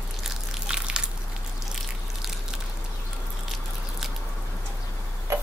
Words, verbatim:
(no speech)